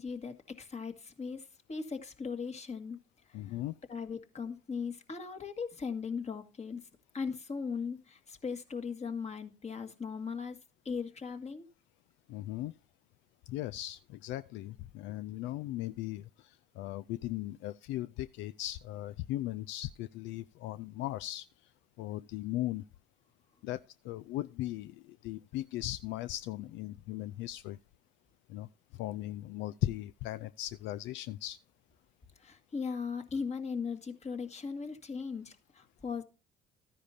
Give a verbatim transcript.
that excites me is space exploration. Mm-hmm. Private companies are already sending rockets, and soon space tourism might be as normal as air traveling. Mm-hmm. Yes, exactly. And you know, maybe uh, within a few decades, uh, humans could live on Mars or the moon. That uh, would be the biggest milestone in human history, you know, forming multi planet civilizations. Yeah, even energy production will change. For